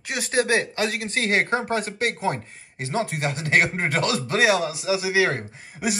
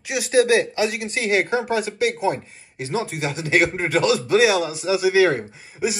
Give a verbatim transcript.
just a bit. As you can see here, current price of Bitcoin is not two thousand eight hundred dollars. Bloody hell, that's, that's Ethereum. This is